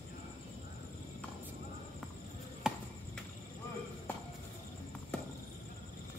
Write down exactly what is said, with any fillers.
(no speech)